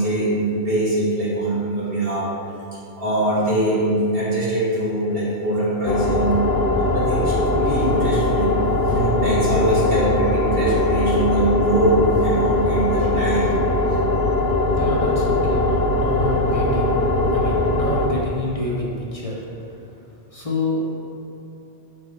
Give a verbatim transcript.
they base it like on people behalf, or they adjust it to like product pricing. I think it's truly interesting. Banks always calculate interest based on the growth and market the time. Yeah, that's okay. Now I'm painting. I mean, now I'm getting into a big picture. So